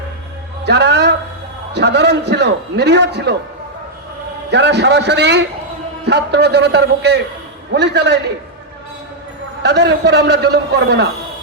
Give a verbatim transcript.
যারা সাধারণ ছিল, নিরীহ ছিল, যারা সরাসরি ছাত্র জনতার বুকে গুলি চালায়নি, তাদের উপর আমরা জুলুম করব না।